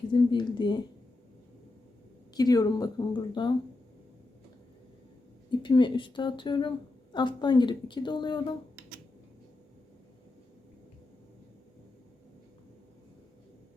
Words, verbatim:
herkesin bildiği. Giriyorum bakın buradan. İpimi üste atıyorum. Alttan girip iki doluyorum.